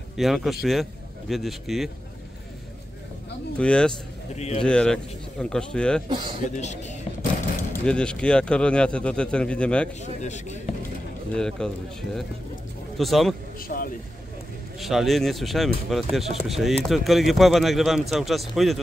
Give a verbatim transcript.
Ile on kosztuje? Dwie dyszki. Tu jest Jarek. On kosztuje? Dwie dyszki. Dwie dyszki, a koroniaty to ten widymek? Trzy dyszki. Jarek, odwróć się. Tu są? Szali. Szali, nie słyszałem już, po raz pierwszy słyszę. I to kolegi Pława nagrywamy cały czas. Po ile